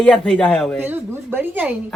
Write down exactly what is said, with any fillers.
તૈયાર થઈ જાય હવે પેલું દૂધ બળી જાય ને